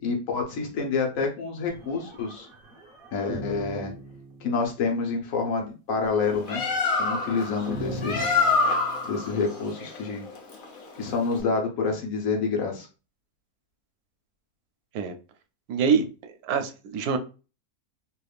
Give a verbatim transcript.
e pode se estender até com os recursos é, que nós temos em forma de paralelo, né? Estamos utilizando desses, desses recursos que, que são nos dados, por assim dizer, de graça. É. E aí, as, João,